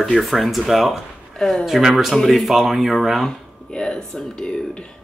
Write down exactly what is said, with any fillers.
to your friends about? Uh, Do you remember somebody me? following you around? Yeah, some dude.